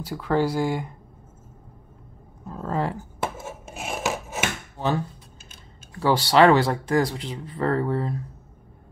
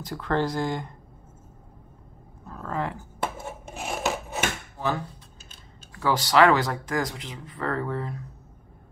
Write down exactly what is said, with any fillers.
too crazy. Alright. One. Go sideways like this, which is very weird.